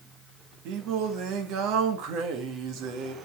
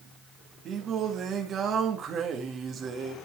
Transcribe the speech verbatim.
People think I'm crazy.